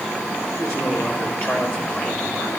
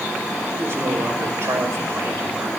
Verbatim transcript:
There's no longer trial for